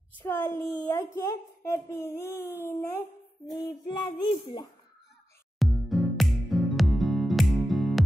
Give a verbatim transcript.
σχολείο και επειδή είναι δίπλα-δίπλα.